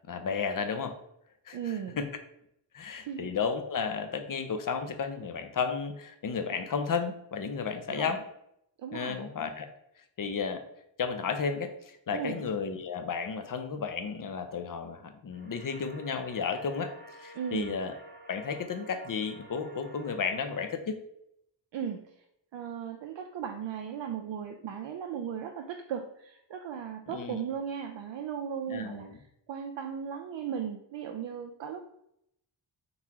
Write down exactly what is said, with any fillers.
Là bè thôi, đúng hông? Ừm. Thì đúng là tất nhiên cuộc sống sẽ có những người bạn thân, những người bạn không thân và những người bạn xã Đúng rồi, giao, đúng ờ, rồi. cũng có hết. Thì, à, cho mình hỏi thêm cái, là cái Ừm. người, à, bạn mà thân của bạn, à, là từ hồi mà, ừm, đi thi chung với nhau, bây giờ ở chung á, thì, Ừm. ờ, bạn thấy cái tính cách gì của của của người bạn đó mà bạn thích nhất? Ừm, ờ, tính cách của bạn này á là một người bạn ấy là một người rất là tích cực, rất là tốt Ừm. bụng luôn nha. Bạn ấy luôn luôn, gọi là, À. quan tâm lắng nghe mình, ví dụ như có lúc